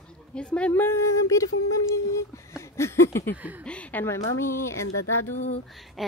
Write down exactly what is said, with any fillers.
Here's my mom, beautiful mommy. And my mommy and the dadu and